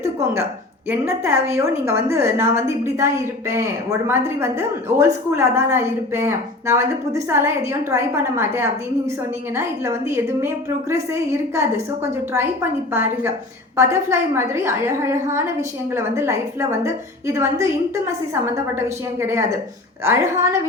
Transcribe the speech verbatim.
எடுத்துக்கோங்க. என்ன தேவையோ நீங்கள் வந்து நான் வந்து இப்படி தான் இருப்பேன், ஒரு மாதிரி வந்து ஓல்ட் ஸ்கூலாக தான் நான் இருப்பேன், நான் வந்து புதுசாலாம் எதையும் ட்ரை பண்ண மாட்டேன் அப்படின்னு நீங்கள் சொன்னீங்கன்னா இதில் வந்து எதுவுமே ப்ரோக்ரெஸ்ஸே இருக்காது. ஸோ கொஞ்சம் ட்ரை பண்ணி பாருங்கள். பட்டர்ஃப்ளை மாதிரி அழகழகான விஷயங்களை வந்து லைஃப்பில் வந்து இது வந்து இன்டிமசி சம்மந்தப்பட்ட விஷயம் கிடையாது. அழகான